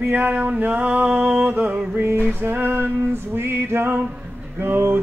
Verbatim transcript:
Maybe I don't know the reasons we don't go